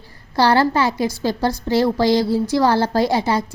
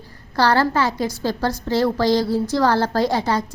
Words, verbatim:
కారం packets pepper spray ఉపయోగించి వాళ్ళపై అటాక్